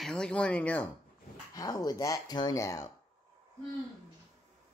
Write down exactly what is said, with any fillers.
I always want to know, how would that turn out? Hmm.